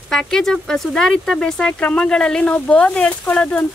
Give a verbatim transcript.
package of ಸುಧಾರಿತ ಬೇಸಾಯ ಕ್ರಮಗಳಲ್ಲಿ ನಾವು ಬೋದ್ ಏರ್ಸ್ಕೊಳ್ಳೋದು ಅಂತ